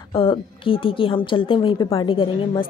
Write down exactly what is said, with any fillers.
की थी कि हम चलते हैं वहीं पे पार्टी करेंगे, मस्त